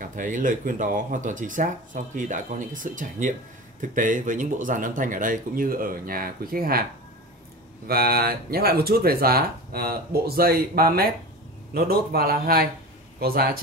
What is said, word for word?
Cảm thấy lời khuyên đó hoàn toàn chính xác sau khi đã có những cái sự trải nghiệm thực tế với những bộ dàn âm thanh ở đây cũng như ở nhà quý khách hàng. Và nhắc lại một chút về giá, à, bộ dây ba mét nó đốt Vala hai có giá